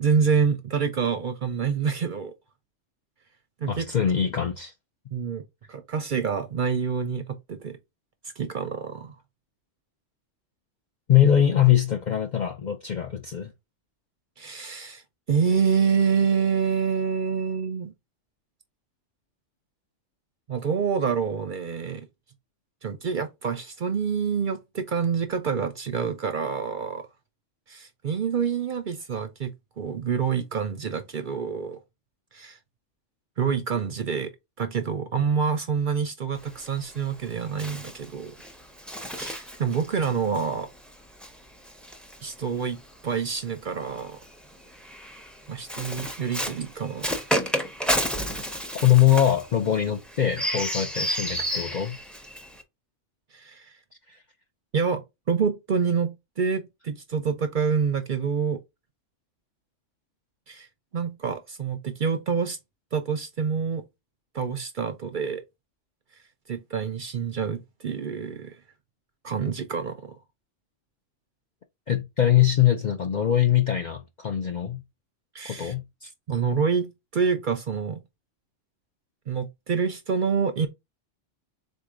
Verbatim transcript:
全然誰かわかんないんだけど、でもあ、普結通にいい感じ。構、もうか歌詞が内容に合ってて好きかな。メイドインアビスと比べたらどっちが打つ？えー、まあ、どうだろうね。でもやっぱ人によって感じ方が違うから、メイドインアビスは結構グロい感じだけど、グロい感じで、だけど、あんまそんなに人がたくさん死ぬわけではないんだけど、でも僕らのは人をいっぱい死ぬから、まあ、人によりけりかな。子供がロボに乗って殺されて死んでいくってこいや、ロボットに乗って敵と戦うんだけど、なんかその敵を倒したとしても、倒した後で絶対に死んじゃうっていう感じかな。と？絶対に死ぬやつなんか呪いみたいな感じのこと？まあ呪いというか、その、乗ってる人のい